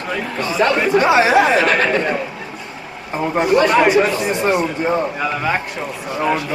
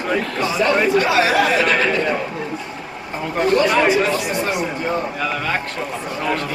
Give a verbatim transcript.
Ja, det verkar så.